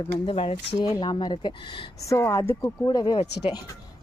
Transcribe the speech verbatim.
வந்து வளர்ச்சியே இல்லாமல் இருக்குது. ஸோ அதுக்கு கூடவே வச்சுட்டேன்.